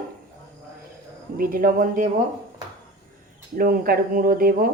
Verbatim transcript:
bit লবণ দেব, লঙ্কার গুঁড়ো দেব,